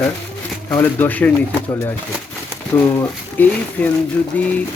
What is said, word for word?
তাহলে দশের নিচে চলে আসে। তো এই ফ্যান যদি